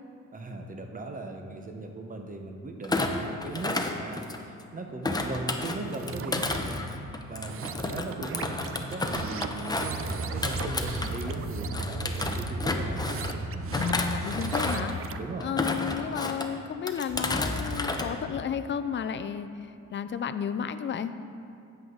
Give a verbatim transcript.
À, thì đợt đó là ngày sinh nhật của mình thì mình quyết định nó cũng gần nó gần cái việc và nó nó cũng không biết là nó có thuận lợi hay không mà lại làm cho bạn nhớ mãi như vậy?